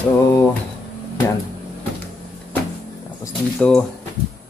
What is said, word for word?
So, yan. Tapos dito,